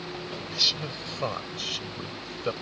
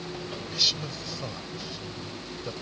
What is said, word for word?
She never thought she would